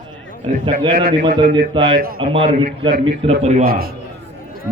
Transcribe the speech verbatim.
आणि सगळ्यांना निमंत्रण देत आहेत अमर विटकर मित्र परिवार.